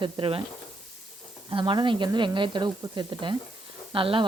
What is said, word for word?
சேர்த்துருவேன். அந்த மாதிரி நான் இங்கே வந்து வெங்காயத்தோட உப்பு சேர்த்துட்டேன். நல்லா